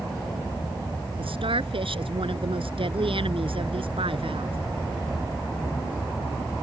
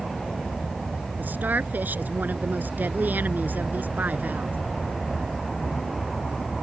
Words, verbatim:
The starfish is one of the most deadly enemies of these bivalves.